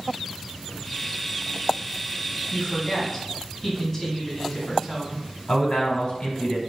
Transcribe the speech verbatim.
You forget. He continued in a different tone. Oh, that almost impudent.